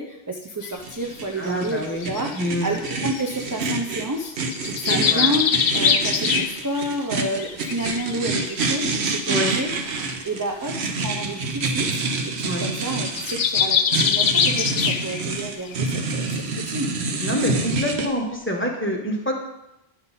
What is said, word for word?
parce qu'il faut sortir, il faut aller dans l'eau, et cetera. Mmh. Alors quand tu es sur ta fin de séance, tu te sens bien, euh, tu as fait du sport, euh, finalement l'eau elle est chaude, tu t'es posé, et bah hop, tu prends rendez-vous tout de suite, et puis comme ça, tu sais que tu auras la piscine là-bas, peut-être que ça peut aider à garder cette routine. Non mais complètement, c'est vrai qu'une fois que